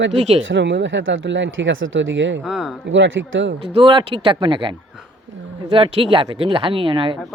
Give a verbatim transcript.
তুই কে তার তো লাইন ঠিক আছে তো ওদিকে গোড়া ঠিক তো গোড়া ঠিক থাকবে না কেন গোড়া ঠিক আছে কিন্তু আমি